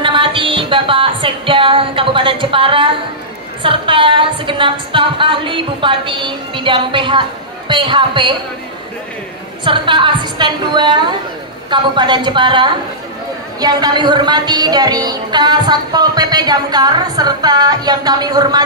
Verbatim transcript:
Menamati Bapak Sekda Kabupaten Jepara serta segenap staf ahli Bupati bidang P H P serta asisten dua Kabupaten Jepara yang kami hormati dari Kasatpol P P Damkar serta yang kami hormati